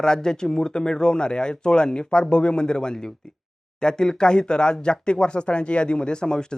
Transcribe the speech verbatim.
राज्याची मुहूर्तमेढ रोवणाऱ्या चोळांनी फार भव्य मंदिरं बांधली होती. त्यातील काही तर आज जागतिक वारसा स्थळांच्या यादीमध्ये समाविष्ट